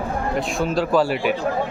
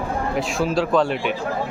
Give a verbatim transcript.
বেশ সুন্দর কোয়ালিটির।